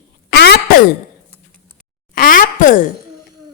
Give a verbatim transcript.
apple apple